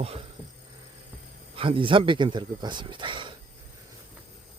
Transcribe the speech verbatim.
한 이삼백 개는 될 것 같습니다.